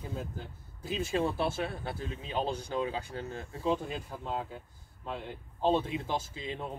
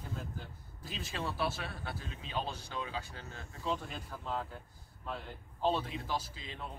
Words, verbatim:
met uh, drie verschillende tassen. Natuurlijk niet alles is nodig als je een, een korte rit gaat maken. Maar uh, alle drie de tassen kun je enorm